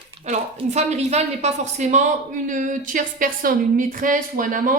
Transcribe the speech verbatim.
Alors, une femme rivale n'est pas forcément une tierce personne, une maîtresse ou un amant.